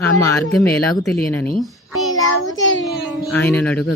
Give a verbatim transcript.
ఆ మార్గం ఎలాగూ తెలియనని ఆయనను అడుగగా